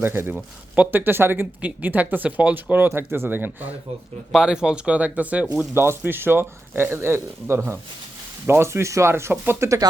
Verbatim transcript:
দেখাই দেবো। প্রত্যেকটা শাড়ি কিন্তু কি থাকতেছে, ফলস করাও থাকতেছে, দেখেন পারে ফলস করা থাকতেছে উইথ ব্লাউজ পিস সহ, ধর হ্যাঁ ব্লাউজ পিস সহ, আর সব প্রত্যেকটা